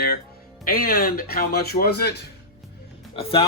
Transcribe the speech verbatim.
there. And how much was it? A thousand.